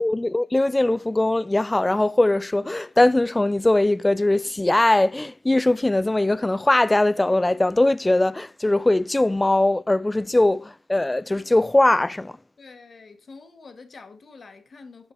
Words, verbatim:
溜溜进卢浮宫也好，然后或者说单纯从你作为一个就是喜爱艺术品的这么一个可能画家的角度来讲，都会觉得就是会救猫而不是救呃就是救画，是吗？对，从我的角度来看的话，